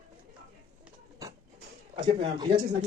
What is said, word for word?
Así que, ya